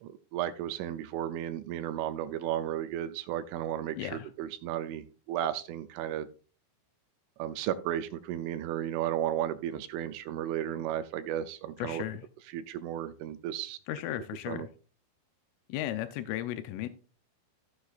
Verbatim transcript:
like I was saying before, me and me and her mom don't get along really good, so I kinda wanna make sure Yeah. that there's not any lasting kinda, um, separation between me and her. You know, I don't wanna wind up being estranged from her later in life, I guess. I'm For kinda looking sure. at the future more than this For sure, for particular moment. sure. Yeah, that's a great way to commit